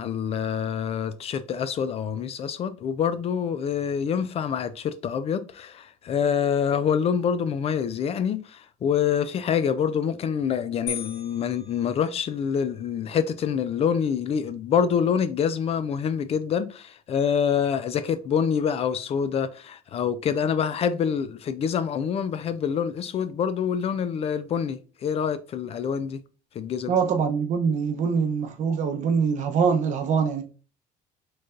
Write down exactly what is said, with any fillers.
التيشيرت اسود او قميص اسود، وبرضو آه، ينفع مع التيشيرت ابيض. آه، هو اللون برضو مميز يعني. وفي حاجة برضو ممكن يعني ما ما نروحش ل- لحتة ان اللون يليق، برضو لون الجزمة مهم جدا. آه، اذا كانت بني بقى او سودا او كده. انا بحب ال... في الجزم عموما بحب اللون الاسود برضو واللون ال- البني. ايه رأيك في الالوان دي في الجزم؟ اه طبعا البني، البني المحروقه والبني الهافان الهافان يعني.